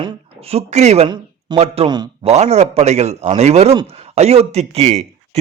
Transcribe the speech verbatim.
சுக்ரீவன் மற்றும் வானரப்படைகள் அனைவரும் அயோத்திக்கு